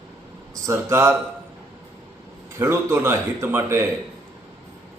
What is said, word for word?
સરકાર ખેડૂતોના હિત માટે